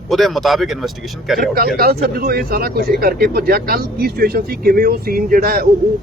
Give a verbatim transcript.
ਉਹਦੇ ਮੁਤਾਬਿਕ ਇਨਵੈਸਟੀਗੇਸ਼ਨ ਕਰੀ ਆਊਟ। ਕੱਲ ਕੱਲ ਸਰ ਜਦੋਂ ਇਹ ਸਾਰਾ ਕੁਝ ਕਰਕੇ ਭੱਜਿਆ, ਕੱਲ ਕੀ ਸਿਚੁਏਸ਼ਨ ਸੀ, ਕਿਵੇਂ ਉਹ ਸੀਨ ਜਿਹੜਾ ਹੈ ਉਹ